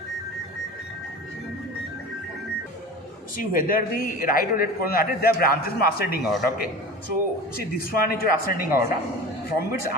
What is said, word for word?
See whether the right or left coronary artery, their branches are ascending out. Okay, so see this one is your ascending aorta. From its